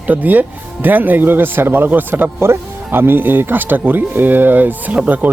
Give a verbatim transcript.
একটা দিয়ে দেন এইগুলোকে সেট ভালো করে সেট আপ করে আমি এই কাজটা করি, সেট আপটা করে